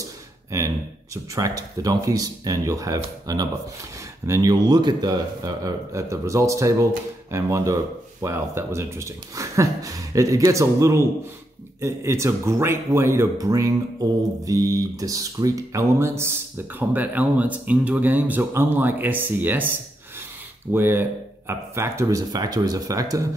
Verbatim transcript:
and subtract the donkeys, and you'll have a number. And then you'll look at the uh, at the results table and wonder, wow, that was interesting. it, it gets a little, it, it's a great way to bring all the discrete elements, the combat elements into a game. So unlike S C S, where a factor is a factor is a factor,